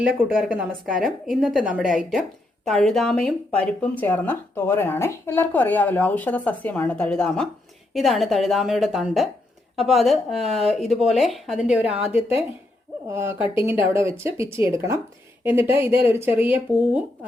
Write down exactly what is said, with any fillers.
എല്ലാ കൂട്ടുകാർക്കും നമസ്കാരം. ഇന്നത്തെ നമ്മുടെ ഐറ്റം തഴുതാമയും പരിപ്പും ചേർന്ന തോരനാണ്. എല്ലാവർക്കും അറിയാമല്ലോ, ഔഷധ സസ്യമാണ് തഴുതാമ. ഇതാണ് തഴുതാമയുടെ തണ്ട്. അപ്പോൾ അത് ഇതുപോലെ അതിൻ്റെ ഒരു ആദ്യത്തെ കട്ടിങ്ങിൻ്റെ അവിടെ വെച്ച് പിച്ചിയെടുക്കണം. എന്നിട്ട് ഇതിൽ ഒരു ചെറിയ പൂവും